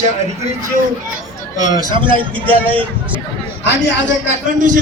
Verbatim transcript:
अधिकृत सामुदायिक विद्यालय आणि आज काठमाडौँ